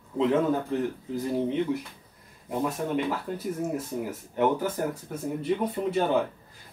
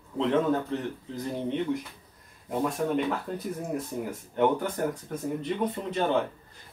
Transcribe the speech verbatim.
olhando, né, pros, pros inimigos, é uma cena bem marcantezinha, assim, assim. É outra cena que você pensa assim, eu digo um filme de herói.